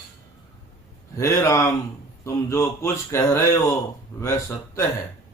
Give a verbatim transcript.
हे राम, तुम जो कुछ कह रहे हो वह सत्य है।